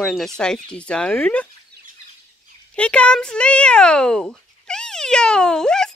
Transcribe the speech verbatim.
We're in the safety zone. Here comes Leo! Leo!